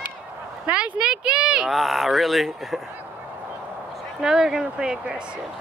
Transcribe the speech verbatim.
Nice, Nikki! Ah, really? Now they're gonna play aggressive.